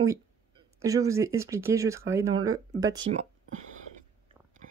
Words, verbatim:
Oui, je vous ai expliqué, je travaille dans le bâtiment.